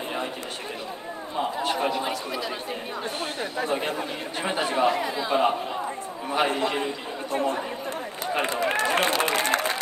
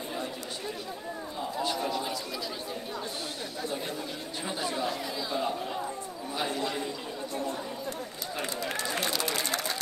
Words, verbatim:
相手でしたけど、まあ、しっかりと勝つことができて、あとは逆に自分たちがここから無敗でいけると思うので、しっかりと自分のボールを